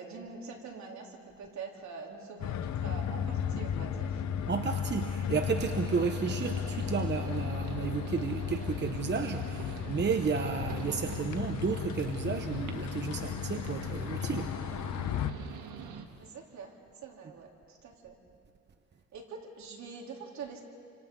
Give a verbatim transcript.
D'une certaine manière, ça peut peut-être euh, nous sauver en partie, on va dire. En partie. Et après, peut-être qu'on peut réfléchir tout de suite. Là, on a, on a, on a évoqué des, quelques cas d'usage, mais il y a, il y a certainement d'autres cas d'usage où l'intelligence artificielle peut être utile. C'est clair, c'est vrai, ouais, tout à fait. Écoute, je vais devoir te laisser.